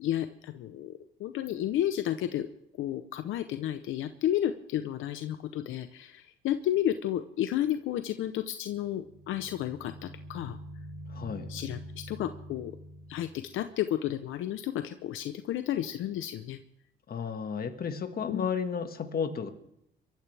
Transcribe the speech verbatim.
いや、あの、本当にイメージだけでこう構えてないでやってみるっていうのは大事なことで、やってみると意外にこう自分と土の相性が良かったとか、はい。知らない人がこう入ってきたっていうことで周りの人が結構教えてくれたりするんですよね。ああ、やっぱりそこはうん。周りのサポート